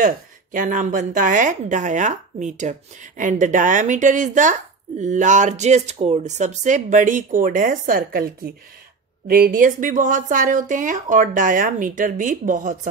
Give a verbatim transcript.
क्या नाम बनता है? Diameter. And the diameter is the largest code, सबसे बड़ी कोड है सर्कल की। रेडियस भी बहुत सारे होते हैं और डायामीटर भी बहुत सारे